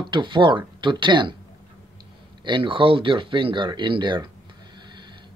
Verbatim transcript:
to four to ten and hold your finger in there.